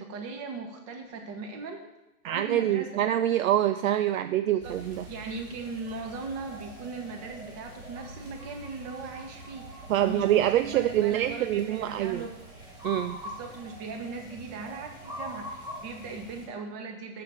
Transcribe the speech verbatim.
انتقالية مختلفة تمامًا عن عن المدرسة. الثانوي آه، ثانوي وإعدادي بالضبط، والكلام ده. يعني يمكن معظمنا بيكون المدارس بتاعته في نفس المكان اللي هو عايش فيه، فما فمش بيقابلش بيكون غير مثلًا الناس اللي الولد هُم بيقابله أيوه، إمم. بالضبط، مش بيقابل ناس جديدة، على عكس الجامعة بيبدأ البنت أو الولد يبدأ